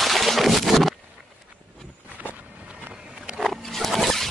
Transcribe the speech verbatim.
(no speech)